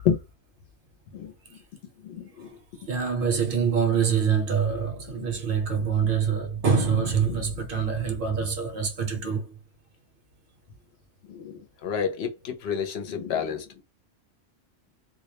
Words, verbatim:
Yeah, by setting boundaries isn't uh, selfish like uh, boundaries uh, show self-respect and help others uh, respect it too. Right, keep keep relationship balanced.